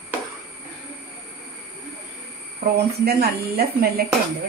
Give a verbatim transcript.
പ്രോൺസിന്റെ നല്ല സ്മെല്ലൊക്കെ ഉണ്ട്.